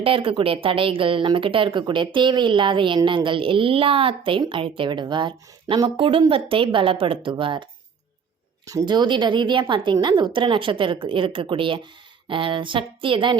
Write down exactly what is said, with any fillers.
கிட்ட இருக்கக்கூடிய தடைகள், நம்மக்கிட்ட இருக்கக்கூடிய தேவையில்லாத எண்ணங்கள் எல்லாத்தையும் அழித்து விடுவார். நம்ம குடும்பத்தை பலப்படுத்துவார். ஜோதிட ரீதியாக பார்த்திங்கன்னா இந்த உத்திர நட்சத்திரம் இருக்கக்கூடிய சக்தியை தான்